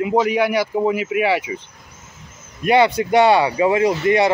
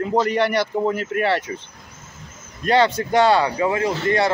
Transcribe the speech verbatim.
Тем более я ни от кого не прячусь. Я всегда говорил, где я